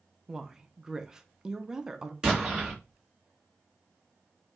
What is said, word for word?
Why, Griff, you're rather out of...